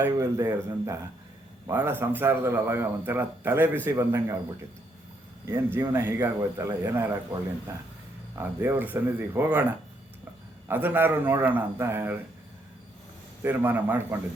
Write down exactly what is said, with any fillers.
ಇಲ್ಲದೆ ಇರೋದ್ರಿಂದ ಭಾಳ ಸಂಸಾರದಲ್ಲಿ ಅವಾಗ ಒಂಥರ ತಲೆ ಬಿಸಿ ಬಂದಂಗೆ ಆಗ್ಬಿಟ್ಟಿತ್ತು. ಏನು ಜೀವನ ಹೀಗಾಗೋಯ್ತಲ್ಲ, ಏನಾರು ಹಾಕ್ಕೊಳ್ಳಿ ಅಂತ ಆ ದೇವ್ರ ಸನ್ನಿಧಿಗೆ ಹೋಗೋಣ, ಅದನ್ನಾರು ನೋಡೋಣ ಅಂತ ತೀರ್ಮಾನ ಮಾಡ್ಕೊಂಡಿದ್ದೆ.